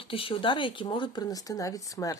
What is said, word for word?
Тут ще удари, які можуть принести навіть смерть.